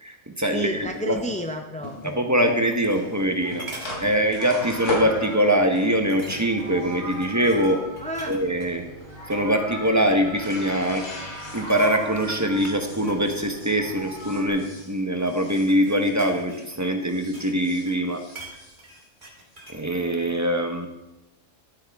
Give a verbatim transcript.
Sai, Sì, le- l'aggrediva la proprio. popola aggrediva, poverina. Eh, I gatti sono particolari, io ne ho cinque, come ti dicevo, Ah, e sono particolari, bisogna imparare a conoscerli ciascuno per se stesso, ciascuno nel- nella propria individualità, come giustamente mi suggerivi prima. E, ehm,